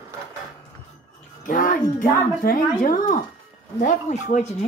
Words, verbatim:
God damn thing, jump. Definitely switching